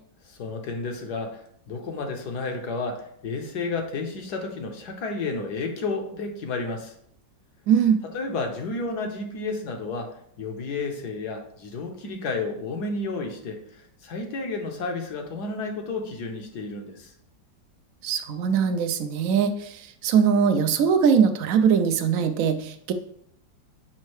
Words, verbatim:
その点ですが、どこまで備えるかは衛星が停止した時の社会への影響で決まります。うん。例えば重要な ジーピーエス などは予備衛星や自動切り替えを多めに用意して、最低限のサービスが止まらないことを基準にしているんです。そうなんですね。その予想外のトラブルに備えて、